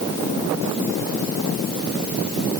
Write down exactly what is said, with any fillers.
(no speech)